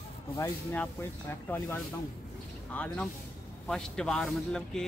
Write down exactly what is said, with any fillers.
तो गाइस मैं आपको एक फैक्ट वाली बात बताऊं, आज ना फर्स्ट बार मतलब कि